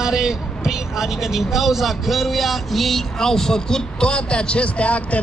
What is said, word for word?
prin, adică din cauza căruia ei au făcut toate aceste acte